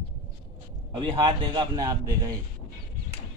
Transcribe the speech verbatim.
अभी हाथ देगा, अपने आप देगा ही।